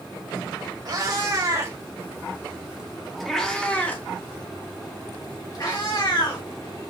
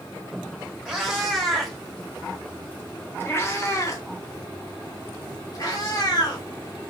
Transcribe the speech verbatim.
(no speech)